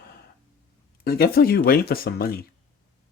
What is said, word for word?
Like, I feel like you're waiting for some money.